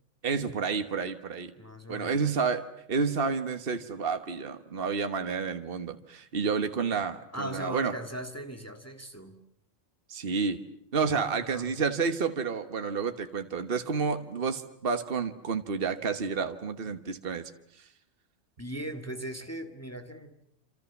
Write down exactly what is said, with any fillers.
Eso, por ahí, por ahí, por ahí. Más o Bueno, eso menos. estaba, eso estaba viendo en sexto, papi, yo, no había manera en el mundo. Y yo hablé con la, Ah, con o la, sea, bueno, alcanzaste a iniciar sexto. sí, no, o sea, alcancé a Ah, iniciar sexto, pero bueno, luego te cuento. Entonces, ¿cómo vos vas con, con tu ya casi grado? ¿Cómo te sentís con eso? bien, pues es que, mira que